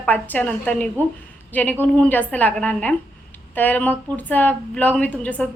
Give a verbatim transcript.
पाचच्या नंतर निघू, जेणेकरून ऊन जास्त लागणार नाही. तर मग पुढचा ब्लॉग मी तुमच्यासोबत